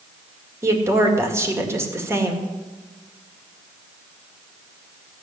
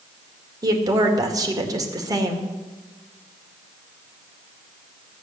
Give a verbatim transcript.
He adored Bathsheba just the same.